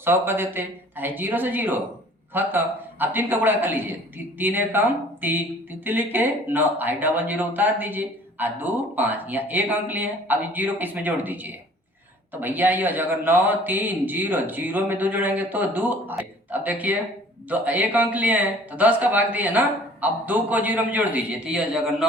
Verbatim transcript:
सौ कर देते हैं, जीरो से जीरो खत्म। आप तीन का गुणा कर लीजिए, ती, तीन एकम तीन, तीन लिखे नौ, आई डबल जीरो उतार दीजिए, आ दो पाँच, यहाँ एक अंक लिए, अब जीरो को इसमें जोड़ दीजिए। तो भैया ये अगर नौ तीन जीरो, जीरो में दो जोड़ेंगे तो दो, अब देखिए दो एक अंक लिए हैं तो दस का भाग दिए ना, अब दो को जीरो में जोड़ दीजिए, तो ये अगर नौ